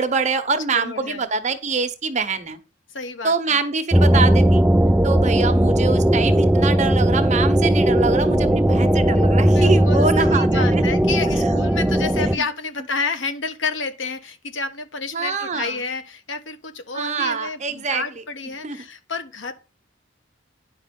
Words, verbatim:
गड़बड़ है और कुछ मैम को गड़बड़ भी है। पता था कि ये इसकी बहन है। सही तो बात है। मैम भी फिर बता देती। तो भैया मुझे उस टाइम इतना डर लग रहा, मैम से नहीं डर लग रहा, मुझे अपनी बहन से डर लग रहा है कि बिल्कुल, वो ना आ सही बात है कि जाए। स्कूल में तो जैसे अभी आपने बताया हैंडल कर लेते हैं कि चाहे आपने पनिशमेंट उठाई हाँ, है या फिर कुछ और भी हाँ, हमें डाँट एग्ज़ैक्टली। पड़ी है, पर घर